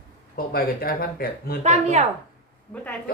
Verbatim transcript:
พกใบกระจายพันแปดหมื่นตั้มเดียว